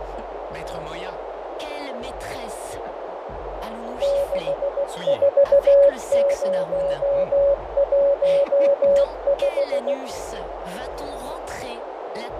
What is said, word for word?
Maître Moya. Quelle maîtresse? Allons-nous gifler? Souillé. Avec le sexe d'Haroun. Mmh. Dans quel anus va-t-on rentrer la